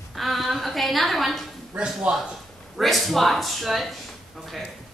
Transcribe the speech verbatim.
Um, okay, another one. Wristwatch. Wristwatch. Good. Okay.